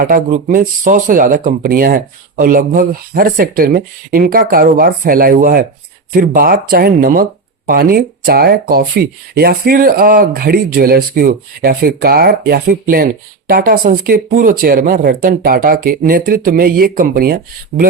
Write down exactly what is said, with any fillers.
Tata group में सौ से ज्यादा कंपनियां हैं और लगभग हर सेक्टर में इनका कारोबार फैला हुआ है। फिर बात चाहे नमक, पानी, चाय, कॉफी या फिर घड़ी ज्वेलर्स की हो या फिर कार या फिर प्लेन, टाटा सन्स के पूर्व चेयरमैन रतन टाटा के नेतृत्व में ये कंपनियां